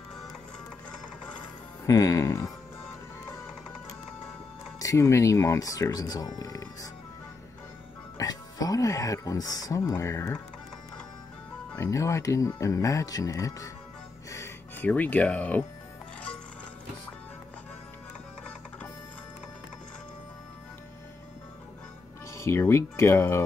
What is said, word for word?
Hmm. Too many monsters as always. I thought I had one somewhere. I know I didn't imagine it. Here we go. Here we go.